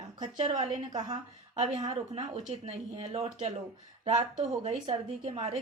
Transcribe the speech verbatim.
खच्चर वाले ने कहा, अब यहाँ रुकना उचित नहीं है, लौट चलो। रात तो हो गई, सर्दी के मारे